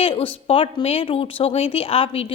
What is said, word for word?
उस पॉट में रूट्स हो गई थी। आप वीडियो